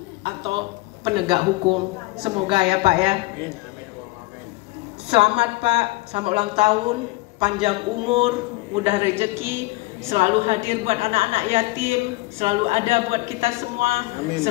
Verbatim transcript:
atau penegak hukum. Semoga ya Pak ya. Selamat Pak, selamat ulang tahun, panjang umur, mudah rezeki, selalu hadir buat anak-anak yatim, selalu ada buat kita semua. Amin.